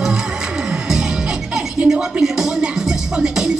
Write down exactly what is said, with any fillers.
You know I bring it on now, fresh from the inside.